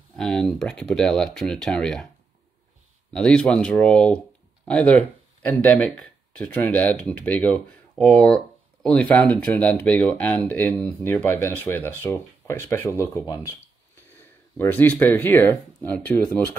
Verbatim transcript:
and Brachybodella trinitaria. Now these ones are all either endemic to Trinidad and Tobago or only found in Trinidad and Tobago and in nearby Venezuela, so quite special local ones. Whereas these pair here are two of the most